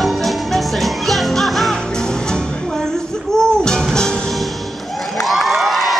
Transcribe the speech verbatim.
Something's missing. Yes, aha! Where is the groove?